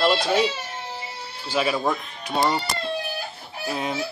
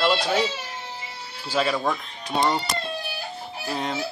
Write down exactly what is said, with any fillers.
out tonight because I got to work tomorrow. And